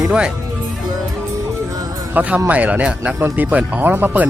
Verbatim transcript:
นี่ด้วยเขาทำใหม่เหรอเนี่ยนักดนตรีเปิดอ๋อเรามาเปิด